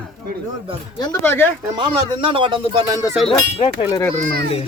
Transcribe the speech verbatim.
எந்த பேக்கு என் மாமனார் இந்தாண்ட வாட்ட வந்து பாரு இந்த சைடுல பிரேக் ஃபெயிலியர் ஆயிட்டு இருக்கு வண்டி